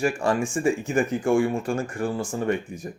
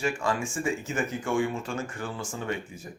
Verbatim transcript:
Annesi de iki dakika o yumurtanın kırılmasını bekleyecek.